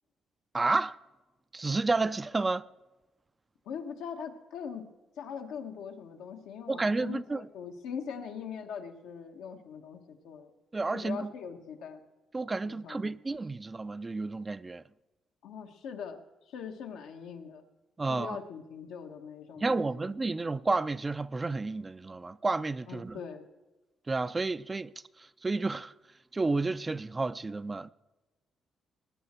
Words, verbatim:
啊？只是加了鸡蛋吗？我又不知道它更加了更多什么东西，因为我感我不觉不是，太清楚新鲜的意面到底是用什么东西做的。对，而且那个主要是有鸡蛋，就我感觉就特别硬，你知道吗？就有这种感觉。哦，是的，是是蛮硬的，需要嗯，煮挺久的那种你看我们自己那种挂面，其实它不是很硬的，你知道吗？挂面就就嗯，是，对，对啊，所以所以所以就就我就其实挺好奇的嘛。